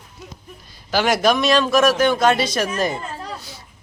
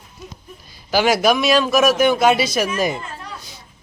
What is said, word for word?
તમે ગમે એમ કરો તો હું કાઢીશ જ નહીં.